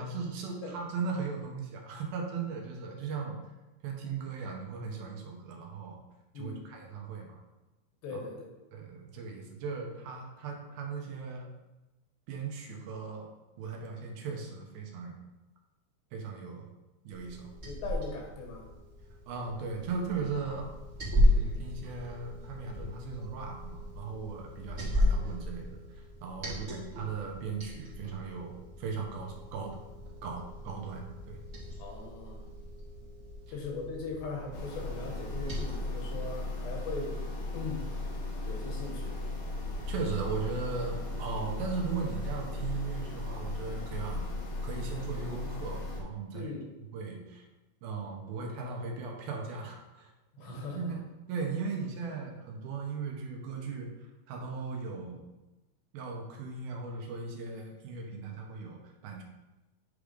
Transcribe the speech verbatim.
是是他真的很有东西啊，他真的就是就像就像听歌一样，你会很喜欢一首歌，然后就会去看演唱会嘛。对对对，呃，这个意思就是他他他那些编曲和舞台表现确实非常非常有有一手，有代入感，对吗？啊、嗯，对，就特别是听一些他们说它是一种 rap， 然后我比较喜欢摇滚之类的，然后就感觉他的编曲非常有非常高高高高端，对。哦，就是我对这一块还不是很了解，就是说还会嗯有些兴趣。确实，我觉得哦，但是如果你这样听音乐剧的话，我觉得可以可以先做一个功课，然后再去不会嗯不会太浪费票票价。对，因为你现在很多音乐剧、歌剧，它都有要 Q 音乐，或者说一些音乐平台，它会有版权。